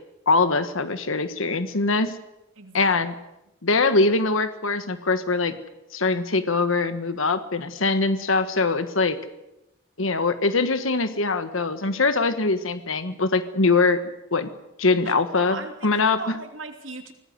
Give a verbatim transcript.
all of us have a shared experience in this. And Exactly. they're leaving the workforce, and of course, we're like starting to take over and move up and ascend and stuff. So it's like, you know, we're, it's interesting to see how it goes. I'm sure it's always going to be the same thing with like newer, what, Gen Well, Alpha I think coming I up. felt like my future